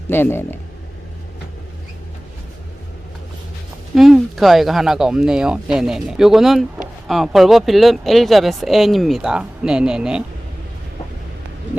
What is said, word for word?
네네네. 음, 그 아이가 하나가 없네요. 네네네. 요거는 어, 벌버필름 엘리자베스 N입니다. 네네네.